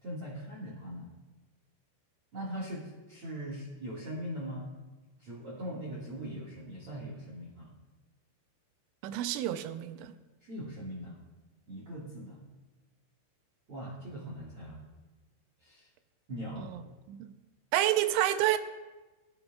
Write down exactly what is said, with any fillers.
正在看着它呢。那它是是是有生命的吗？植物动那个植物也有生命，也算是有生命啊。啊，它是有生命的，是有生命的，一个字的。哇，这个好难猜啊！鸟。哎，你猜对了。